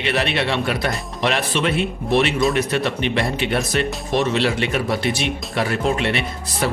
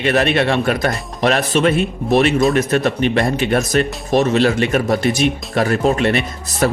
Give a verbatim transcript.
ठेकेदारी का काम करता है और आज सुबह ही बोरिंग रोड स्थित अपनी बहन के घर से फोर व्हीलर लेकर भतीजी का रिपोर्ट लेने